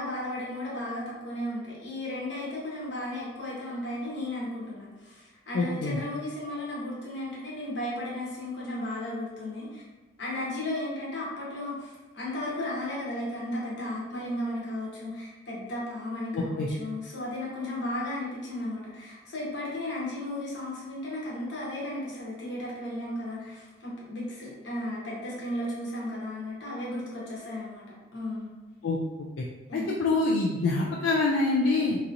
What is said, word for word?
బాధపడేవి కూడా బాగా తక్కువనే ఉంటాయి. ఈ రెండు అయితే కొంచెం బాగానే ఎక్కువ అయితే ఉంటాయని నేను అనుకుంటున్నాను. And okay. చంద్రముఖి సినిమాలో నాకు గుర్తుంది ఏంటంటే నేను భయపడిన సీన్ కొంచెం బాగా గుర్తుంది. అండ్ అజ్జిలో ఏంటంటే అప్పట్లో అంతవరకు రాలే కదా, లైక్ అంత పెద్ద ఆత్మలింగం అని కావచ్చు, పెద్ద పాము అని ఓకే. కావచ్చు. సో అది నాకు కొంచెం బాగా అనిపించింది అనమాట. సో ఇప్పటికీ నేను అజ్జి మూవీ సాంగ్స్ వింటే నాకు అంతా అదే కనిపిస్తుంది. థియేటర్కి వెళ్ళాం కదా, బిగ్ స్క్రీ పెద్ద స్క్రీన్లో చూసాం కదా అన్నట్టు అవే గుర్తుకొచ్చేస్తాయి అనమాట. ఓ ఓకే. అయితే ఇప్పుడు ఈ జ్ఞాపకాలనేయండి